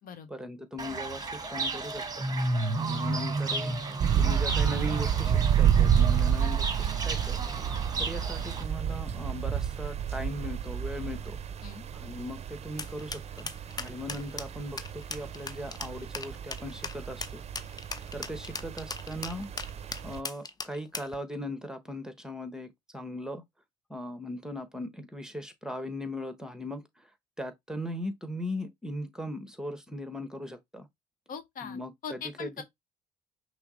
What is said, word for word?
बरोबर. पर्यंत तुम्ही व्यवस्थितपणे करू शकता. मग नंतरही तुम्ही ज्या काही नवीन गोष्टी शिकायच्या आहेत, नवीन-नवीन गोष्टी शिकायच्या आहेत, तर यासाठी तुम्हाला अ, बराचसा टाईम मिळतो, वेळ मिळतो हं. आणि मग ते तुम्ही करू शकता. आणि मग नंतर आपण बघतो, की आपल्याला ज्या आवडीच्या गोष्टी आपण शिकत असतो, तर ते शिकत असताना अ, काही कालावधीनंतर आपण त्याच्यामध्ये एक चांगलं अ, म्हणतो ना आपण एक विशेष प्रावीण्य मिळवतो आणि मग त्यातूनही तुम्ही इन्कम सोर्स निर्माण करू शकता. हो का? मग हो, ते पण क कधी-कधी